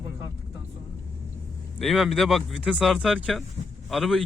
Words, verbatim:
Bak arttıktan sonra. Eymen bir de bak vites artarken araba